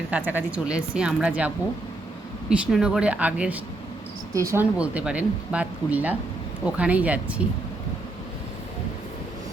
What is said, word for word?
কাছাকাছি চলে এসেছি। আমরা যাব কৃষ্ণনগরে আগের স্টেশন বলতে পারেন বাতকুল্লা, ওখানেই যাচ্ছি।